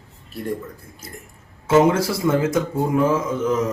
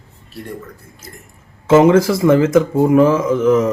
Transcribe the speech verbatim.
किडे पडतील किडे. काँग्रेसच नव्हे तर पूर्ण